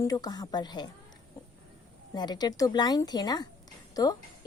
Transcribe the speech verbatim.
Window कहाँ पर है? नैरेटर तो ब्लाइंड थे ना, तो